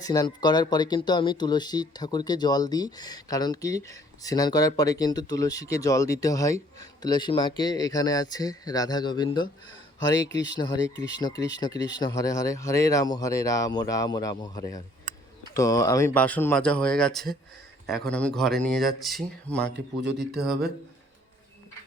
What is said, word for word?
স্নান করার পরে কিন্তু আমি তুলসী ঠাকুরকে জল দিই, কারণ কি স্নান করার পরে কিন্তু তুলসীকে জল দিতে হয়। তুলসী মাকে এখানে আছে রাধা গোবিন্দ। হরে কৃষ্ণ হরে কৃষ্ণ কৃষ্ণ কৃষ্ণ হরে হরে, হরে রাম হরে রাম রাম রাম হরে হরে। তো আমি বাসন মাজা হয়ে গেছে, এখন আমি ঘরে নিয়ে যাচ্ছি, মাকে পুজো দিতে হবে।